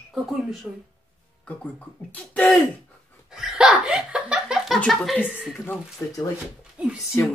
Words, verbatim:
Какой мешок? Какой? Китай! Ну что, подписывайтесь на канал, ставьте лайки и всем